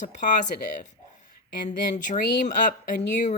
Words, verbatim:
to positive, and then dream up a new